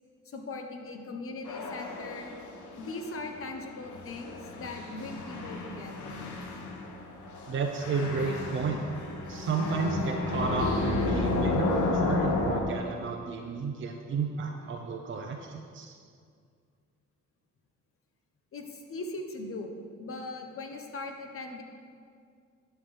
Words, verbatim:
supporting a community center. These are tangible things that bring people together. That's a great point. Sometimes get caught up in the bigger picture and forget about the immediate impact of local actions. It's easy to do, but when you start attending